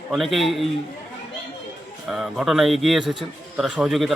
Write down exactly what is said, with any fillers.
অনেকেই এই ঘটনায় এগিয়ে এসেছেন, তারা সহযোগিতা